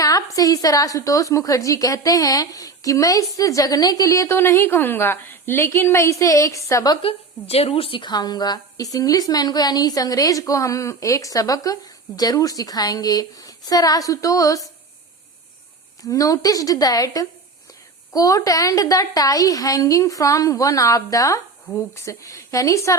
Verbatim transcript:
आप से ही सर आशुतोष मुखर्जी कहते हैं कि मैं इससे जगने के लिए तो नहीं कहूंगा, लेकिन मैं इसे एक सबक जरूर सिखाऊंगा। इस इंग्लिशमैन को यानी इस अंग्रेज को हम एक सबक जरूर सिखाएंगे। Sir Ashutosh noticed that coat and the tie hanging from one of the hooks, यानी सर